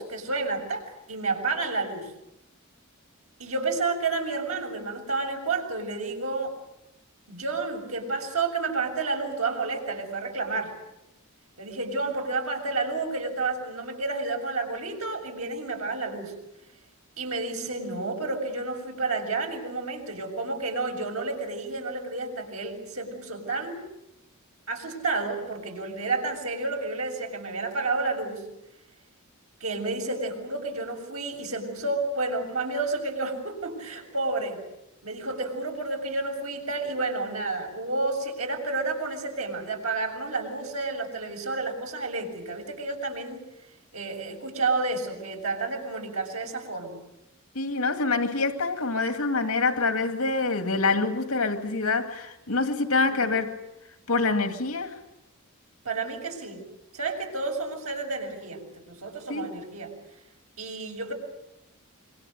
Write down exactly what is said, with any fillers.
que suena tac, y me apagan la luz. Y yo pensaba que era mi hermano, mi hermano estaba en el cuarto, y le digo, John, ¿qué pasó que me apagaste la luz? Toda molesta, le fue a reclamar. Le dije, John, ¿por qué me apagaste la luz? Que yo estaba, no me quieres ayudar con el arbolito, y vienes y me apagas la luz. Y me dice, no, pero que yo no fui para allá en ningún momento. Yo, ¿cómo que no? Yo no le creía, no le creía hasta que él se puso tan asustado, porque yo era tan serio lo que yo le decía, que me habían apagado la luz, que él me dice, te juro que yo no fui, y se puso, bueno, más miedoso que yo, pobre. Me dijo, te juro por Dios que yo no fui y tal, y bueno, nada, hubo, era, pero era con ese tema, de apagarnos las luces, los televisores, las cosas eléctricas. Viste que ellos también... Eh, he escuchado de eso, que tratan de comunicarse de esa forma. Sí, ¿no? Se manifiestan como de esa manera a través de, de la luz, de la electricidad. No sé si tenga que ver por la energía. Para mí que sí. Sabes que todos somos seres de energía. Nosotros somos sí. energía. Y yo creo